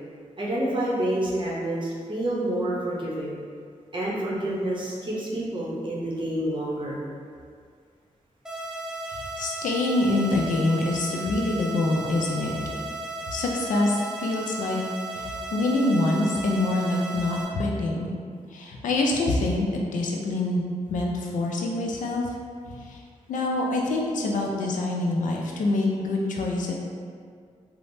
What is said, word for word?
Identify based habits feel more forgiving, and forgiveness keeps people in the game longer. Staying in the game is really the goal, isn't it? Success feels like winning once and more like not quitting. I used to think that discipline meant forcing myself. Now I think it's about designing life to make good choices.